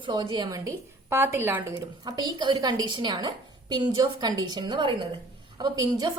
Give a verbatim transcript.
Flow ചെയ്യാൻ വേണ്ടി path ഇല്ലാണ്ട് വരും. അപ്പൊ ഈ ഒരു കണ്ടീഷനെയാണ് പിഞ്ച് ഓഫ് കണ്ടീഷൻ എന്ന് പറയുന്നത്. അപ്പൊ പിഞ്ച് ഓഫ്